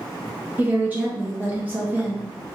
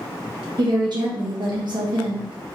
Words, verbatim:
He very gently let himself in.